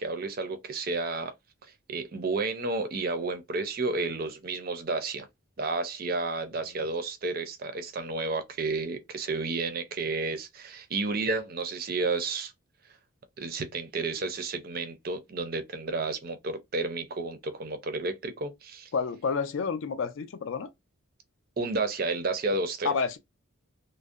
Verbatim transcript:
que hables algo que sea eh, bueno y a buen precio, eh, los mismos Dacia. Dacia, Dacia Duster, esta, esta nueva que, que se viene, que es híbrida. No sé si has, si te interesa ese segmento donde tendrás motor térmico junto con motor eléctrico. ¿Cuál, cuál ha sido el último que has dicho, perdona? Un Dacia, el Dacia Ah, Duster. vale, sí.